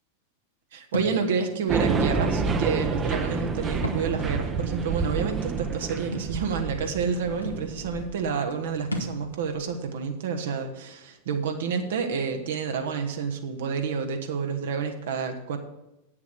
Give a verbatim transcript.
Oye, ¿no crees que hubieran guerras y que los dragones no estarían incluidos en las guerras? Por ejemplo, bueno, obviamente está esta serie que se llama La Casa del Dragón y precisamente la, una de las casas más poderosas de Poniente, o sea, de un continente, eh, tiene dragones en su poderío. De hecho, los dragones cada cuatro